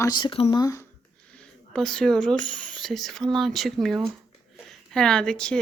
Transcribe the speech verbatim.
Açtık ama basıyoruz. Sesi falan çıkmıyor. Herhalde ki